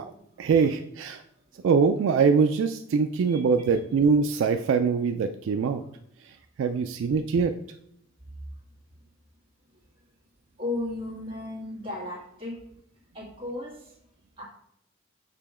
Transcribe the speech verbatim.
Hey, so I was just thinking about that new sci fi movie that came out. Have you seen it yet? Oh, human galactic echoes.